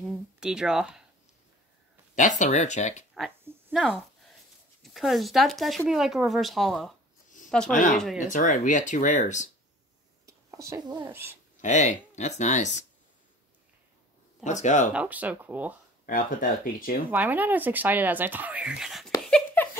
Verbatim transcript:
D-draw. That's the rare check. I, no. Because that, that should be like a reverse holo. That's what I it know. usually is. It's alright. We got two rares. I'll say less. Hey, that's nice. That, Let's go. That looks so cool. Alright, I'll put that with Pikachu. Why am I not as excited as I thought we were going to be?